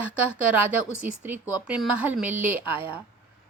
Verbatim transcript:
कहकर राजा उस स्त्री को अपने महल में ले आया।